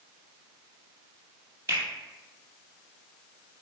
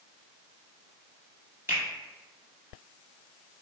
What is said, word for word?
(no speech)